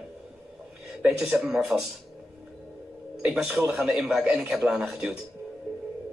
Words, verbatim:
Beetje, zet me maar vast. Ik ben schuldig aan de inbraak en ik heb Lana geduwd.